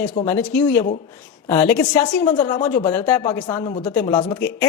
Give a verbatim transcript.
इसको मैनेज की हुई है वो। आ, लेकिन सियासी मंजरनामा जो बदलता है पाकिस्तान में मुद्दत मुलाजमत के